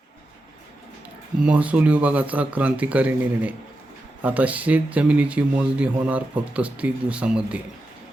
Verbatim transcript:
महसूल विभागाचा क्रांतिकारी निर्णय, आता शेत जमिनीची मोजणी होणार फक्त तीस दिवसांमध्ये.